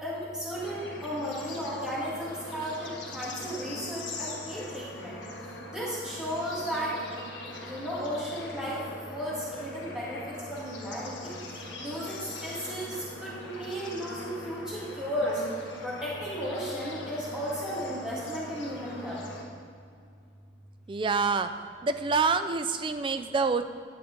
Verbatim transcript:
And certain uh, marine organisms have cancer research and care treatment. This shows that you know ocean life affords hidden benefits for humanity. Losing species could mean losing future cures. Protecting ocean is also an investment in human health. Yeah, that long history makes the